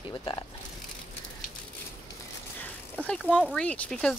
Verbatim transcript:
with that. It like won't reach because